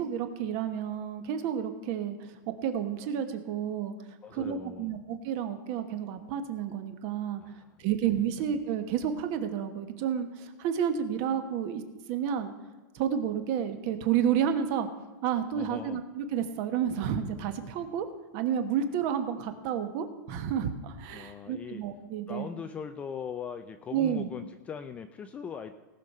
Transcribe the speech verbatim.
이렇게 일하면 계속 이렇게 어깨가 움츠려지고 그러다 맞아요. 보면 목이랑 어깨가 계속 아파지는 거니까 되게 의식을 계속 하게 되더라고요. 이렇게 좀 한 시간쯤 일하고 있으면 저도 모르게 이렇게 도리도리하면서 '아 또 자세가 어허. 이렇게 됐어.' 이러면서 이제 다시 펴고 아니면 물뜨러 한번 갔다 오고 와 그리고 이 뭐 이 네. 라운드 숄더와 이게 네. 거북목은 직장인의 필수 아이